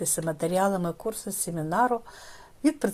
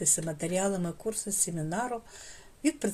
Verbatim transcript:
матеріалами курсу, семінару від